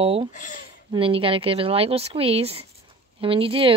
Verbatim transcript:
And then you gotta give it a light little squeeze. And when you do,